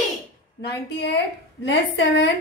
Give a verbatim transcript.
ninety-eight less seven.